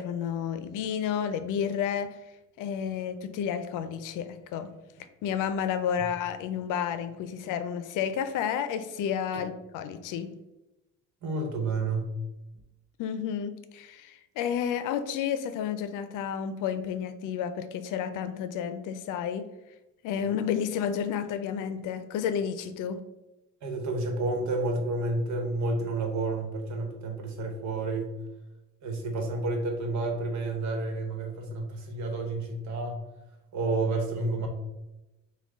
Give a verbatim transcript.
Con il vino, le birre, eh, tutti gli alcolici, ecco. Mia mamma lavora in un bar in cui si servono sia i caffè e sia gli alcolici. Molto bene. Mhm. Eh, oggi è stata una giornata un po' impegnativa perché c'era tanta gente, sai? È una bellissima giornata, ovviamente. Cosa ne dici tu? Hai detto che c'è ponte, molto probabilmente molti non lavorano, perciò non possiamo restare fuori. E si passa un po' di tempo in bar prima di andare magari a farsi una passeggiata oggi in città o verso lungomare.